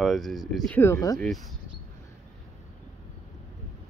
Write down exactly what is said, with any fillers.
Also es ist, ich höre. Es ist,